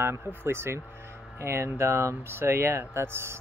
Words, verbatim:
Um, hopefully soon. And um, so yeah, that's